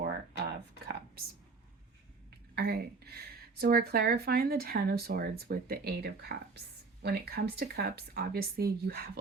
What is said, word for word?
Four of Cups. All right, so we're clarifying the Ten of Swords with the Eight of Cups. When it comes to cups, obviously you have